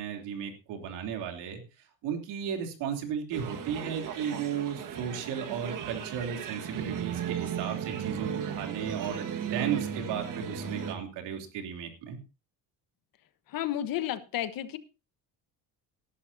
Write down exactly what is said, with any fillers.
Remake को बनाने वाले, उनकी ये रिस्पॉन्सिबिलिटी होती है कि वो सोशल और कल्चरल सेंसिबिलिटीज़ के हिसाब से चीज़ों को ढालें और देन उसके बाद फिर उसमें काम करें उसके रीमेक में? हाँ, मुझे लगता है क्योंकि